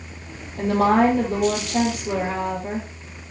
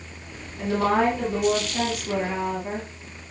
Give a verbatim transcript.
In the mind of the Lord Chancellor, however,